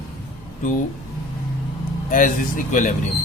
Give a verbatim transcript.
to as this equilibrium.